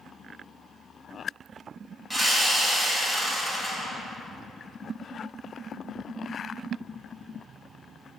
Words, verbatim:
(no speech)